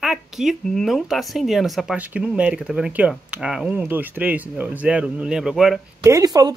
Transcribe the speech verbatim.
Aqui não tá acendendo essa parte aqui numérica, tá vendo aqui, ó? Ah, um, dois, três, zero, não lembro agora. Ele falou